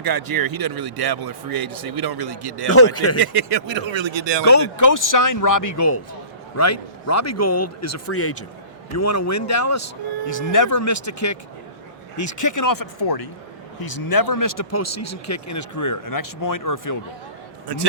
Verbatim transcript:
guy Jerry, he doesn't really dabble in free agency. We don't really get down okay. like that. We don't really get down go, like that. Go sign Robbie Gould, right? Robbie Gould is a free agent. You want to win, Dallas? He's never missed a kick. He's kicking off at forty. He's never missed a postseason kick in his career, an extra point or a field goal. Until